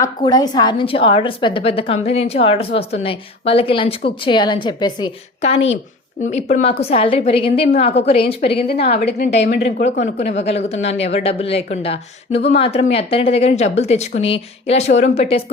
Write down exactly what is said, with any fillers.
నాకు కూడా ఈసారి నుంచి ఆర్డర్స్ పెద్ద పెద్ద కంపెనీ నుంచి ఆర్డర్స్ వస్తున్నాయి వాళ్ళకి లంచ్ కుక్ చేయాలని చెప్పేసి. కానీ ఇప్పుడు మాకు శాలరీ పెరిగింది, మాకు ఒక రేంజ్ పెరిగింది, నా ఆవిడకి నేను డైమండ్ రింగ్ కూడా కొనుక్కుని ఇవ్వగలుగుతున్నాను ఎవరు డబ్బులు లేకుండా. నువ్వు మాత్రం మీ అత్తరింటి దగ్గర నుంచి డబ్బులు తెచ్చుకుని ఇలా షోరూమ్ పెట్టేసుకుని